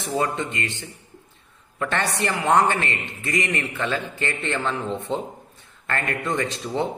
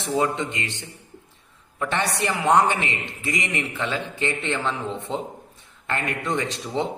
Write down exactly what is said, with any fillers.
O two gives potassium manganate, green in color, K two M n O four and two H two O.